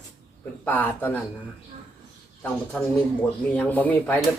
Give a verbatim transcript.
เป็นป่าตอนนั้นนะตั้งบ่ทันมีโบสถ์มีหยังบ่มีไผแล้ว